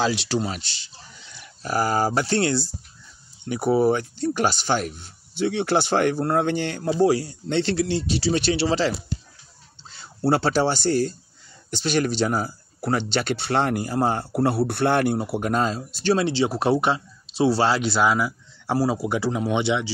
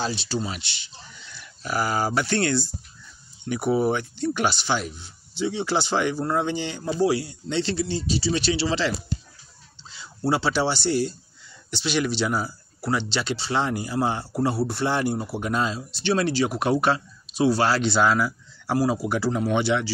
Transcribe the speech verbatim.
world too much. Uh, but thing is, niko I think class five. So you class five, unaona venye maboy, na I think ni kitu imechange over time. Unapata wase, especially vijana, kuna jacket fulani ama kuna hood fulani unakuwa nayo. Sijui ama ni juu ya kukauka, so uvaagi sana ama unakuwa tu na moja.